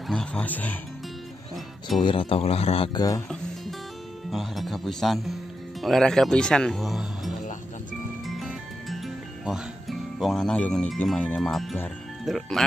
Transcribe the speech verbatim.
nafas suwir atau olahraga olahraga pisan olahraga pisan wah wah wong lanang yo ngene iki maine mabar